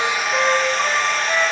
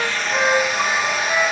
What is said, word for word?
(no speech)